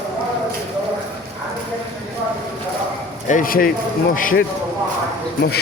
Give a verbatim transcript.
এই সেই মসজিদ